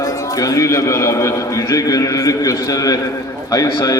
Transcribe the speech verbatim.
Gönlüyle beraber yüce gönüllülük göstererek hayır sahibi